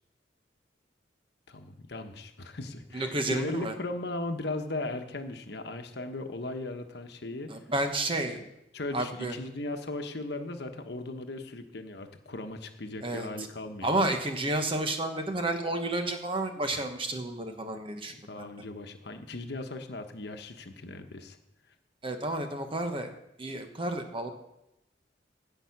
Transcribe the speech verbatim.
Tamam, yanlış. bin dokuz yüz yirmi bir Teori mi? kuramını ama biraz daha erken düşün. Ya Einstein böyle olay yaratan şeyi Ben şey şöyle düşün. abi İkinci Dünya Savaşı yıllarında zaten oradan oraya sürükleniyor. Artık kuram açıklayacak bir hali evet. kalmıyor. Ama İkinci Dünya Savaşı'ndan dedim herhalde on yıl önce falan başarmıştır bunları falan diye düşündüm Daha ben de. önce baş... Ay, İkinci Dünya Savaşı'nda artık yaşlı çünkü neredeyse. Evet ama dedim o kadar da iyi, o kadar da vallahi